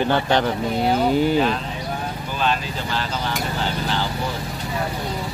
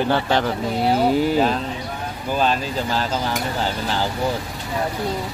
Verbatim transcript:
หน้าตาแบบนี้เมื่อวานนี้จะมาก็มาไม่ไหวมันหนาวโคตร